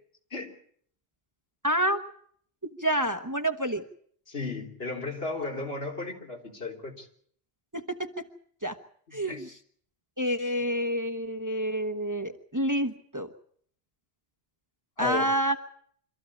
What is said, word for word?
Ah, ya, Monopoly. Sí, el hombre estaba jugando Monopoly con la ficha del coche. Ya. Eh, listo. A ver, Ah,